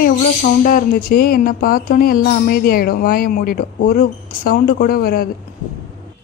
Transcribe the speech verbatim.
எவ்வளோ சவுண்டாக இருந்துச்சு, என்னை பார்த்தோன்னே எல்லாம் அமைதியாகிடும், வாயை மூடிடும், ஒரு சவுண்டு கூட வராது.